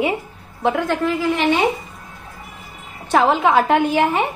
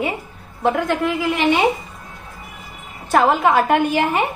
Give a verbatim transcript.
Butter चकली के लिए मैंने चावल का आटा लिया है।